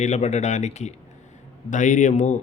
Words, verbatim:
నిలబడడానికి ధైర్యము